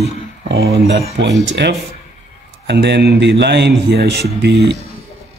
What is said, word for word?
on that point F, and then the line here should be